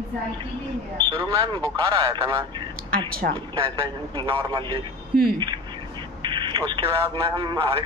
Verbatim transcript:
शुरू में बुखार आया था मैम। अच्छा। ऐसा नॉर्मली। हम्म। उसके बाद में हम